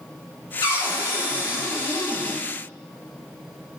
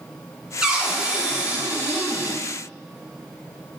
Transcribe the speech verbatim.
(no speech)